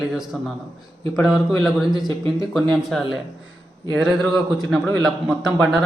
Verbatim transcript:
తెలియజేస్తున్నాను. ఇప్పటివరకు వీళ్ళ గురించి చెప్పింది కొన్ని అంశాలే. ఎదురెదురుగా కూర్చున్నప్పుడు వీళ్ళ మొత్తం బండారం